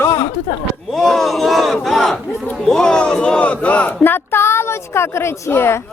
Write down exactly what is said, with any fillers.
Молода! Молода! Наталочка кричи.